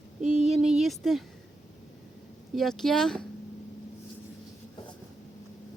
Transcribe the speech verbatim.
і її не їсти, як я.